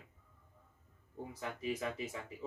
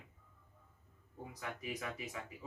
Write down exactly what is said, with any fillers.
Om sate sate sate.